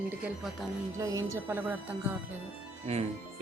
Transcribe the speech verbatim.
ఇంటికి వెళ్ళిపోతాను. ఇంట్లో ఏం చెప్పాలో కూడా అర్థం కావట్లేదు.